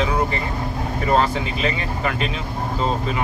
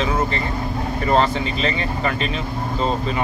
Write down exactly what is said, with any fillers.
जरूर रुकेंगे, फिर वहाँ से निकलेंगे कंटिन्यू तो फिर